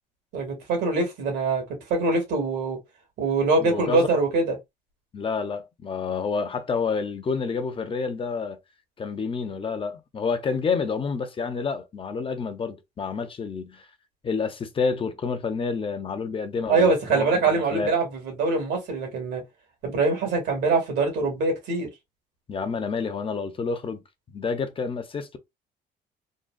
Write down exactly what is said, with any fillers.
أنا كنت فاكره ليفت، ده أنا كنت فاكره ليفت و واللي هو بياكل وجزر. جزر وكده. لا لا، ما هو حتى هو الجون اللي جابه في الريال ده كان بيمينه. لا لا، هو كان جامد عموما، بس يعني لا، معلول اجمد برضه، ما عملش ال... الاسيستات والقيمه الفنيه اللي معلول بيقدمها أيوه بس برضه، خلي هو بالك، عنده علي معلول الاخلاق. بيلعب في الدوري المصري، لكن إبراهيم حسن كان بيلعب في دوريات أوروبية كتير. يا عم انا مالي، هو انا لو قلت له يخرج ده جاب كام اسيست؟